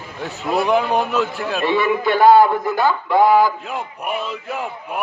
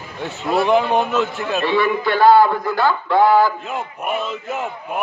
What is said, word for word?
Slogan বন্ধ হচ্ছে কেন? ইনকিলাব জিন্দাবাদ।